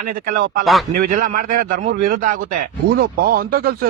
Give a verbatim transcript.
ಇದಕ್ಕೆಲ್ಲ ಒಪ್ಪಲ್ಲ. ನೀವು ಇದೆಲ್ಲ ಮಾಡ್ತಾ ಧರ್ಮದ ವಿರುದ್ಧ ಆಗುತ್ತೆ. ಹೂನಪ್ಪ, ಅಂತ ಕೆಲಸ